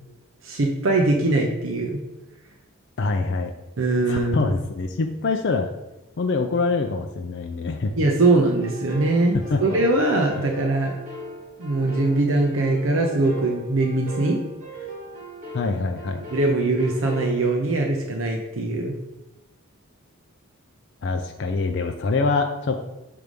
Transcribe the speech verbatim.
失敗できないっていう。はいはい。うーん。そうですね。失敗したら本当に怒られるかもしれないね。いや、そうなんですよね。それはだからもう準備段階からすごく綿密に、はいはいはい。それも許さないようにやるしかないっていう。確かに、でもそれはちょっ